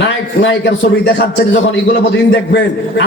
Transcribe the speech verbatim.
নায়ক নায়িকার ছবি দেখাচ্ছে, যখন এগুলো প্রতিদিন দেখবেন